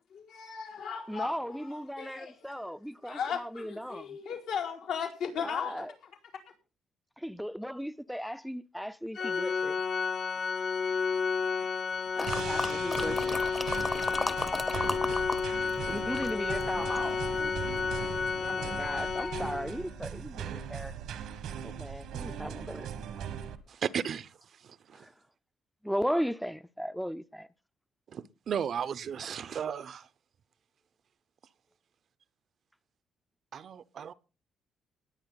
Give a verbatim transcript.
No, he moved on there himself. He crashed out being dumb. He said I'm crashing out. He gl- what we used to say, Ashley, Ashley, he glitched. You need to be in time out. Oh my gosh, I'm sorry. You need to, you need to be embarrassed. Okay, I'm embarrassed. Well, what were you saying, sir? What were you saying? No, I was just. Uh, I don't. I don't.